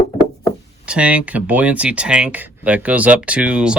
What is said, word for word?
tank, a buoyancy tank that goes up to